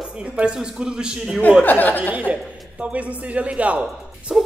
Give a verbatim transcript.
assim, parece um escudo do Shiryu aqui na virilha, talvez não seja legal.